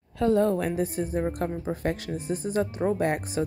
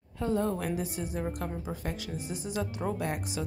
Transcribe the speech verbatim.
Hello, and this is the Recovering Perfectionist. This is a throwback, so